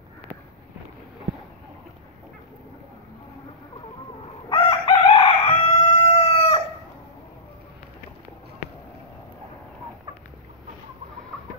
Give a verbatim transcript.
(no speech)